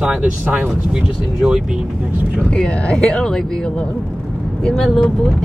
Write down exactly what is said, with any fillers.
There's silence. We just enjoy being next to each other. Yeah, I don't like being alone. In my little booth.